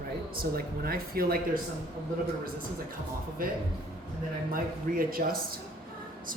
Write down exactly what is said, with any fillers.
right? So like when I feel like there's some a little bit of resistance, I come off of it, and then I might readjust